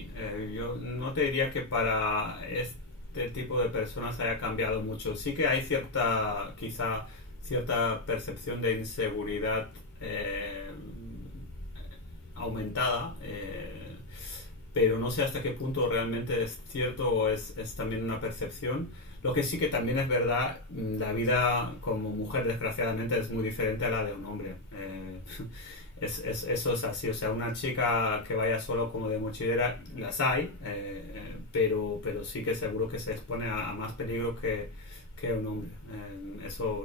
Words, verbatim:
Eh, yo no te diría que para este tipo de personas haya cambiado mucho. Sí que hay cierta, quizá, cierta percepción de inseguridad eh, aumentada, eh, pero no sé hasta qué punto realmente es cierto o es, es también una percepción. Lo que sí que también es verdad, la vida como mujer desgraciadamente es muy diferente a la de un hombre. Eh, es, es, eso es así, o sea, una chica que vaya solo como de mochilera, las hay, eh, pero, pero sí que seguro que se expone a, a más peligro que, que un hombre. Eh, eso